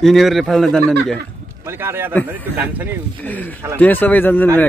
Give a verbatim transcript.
यिनीहरूले फाल्न जान्दैनन् क्या मैले कार याद हुँदैन त्यो ढाङ छ नि त्यहाँ सबै जान्छन्